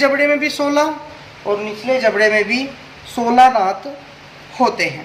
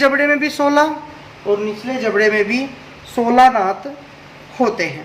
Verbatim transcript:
जबड़े में भी सोलह और निचले जबड़े में भी सोलह दांत होते हैं।